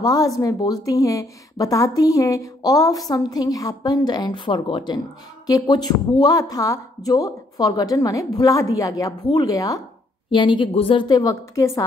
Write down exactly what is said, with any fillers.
आवाज़ में बोलती हैं, बताती हैं of something happened and forgotten, कि कुछ हुआ था जो फॉरगॉटन माने भुला दिया गया, भूल गया, यानी कि गुजरते वक्त के साथ